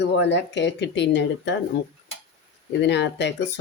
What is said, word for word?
ഇതുപോലെ കേക്ക് ടിന്നെടുത്ത് നമുക്ക് ഇതിനകത്തേക്ക്